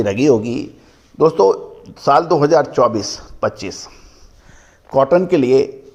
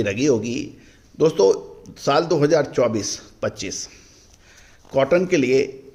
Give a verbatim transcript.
लगी होगी। दोस्तों साल दो हज़ार चौबीस पच्चीस कॉटन के लिए